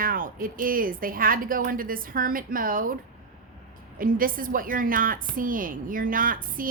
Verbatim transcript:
out. It is. They had to go into this hermit mode. And this is what you're not seeing. You're not seeing